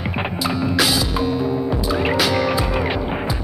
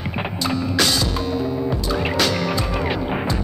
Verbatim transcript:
(no speech)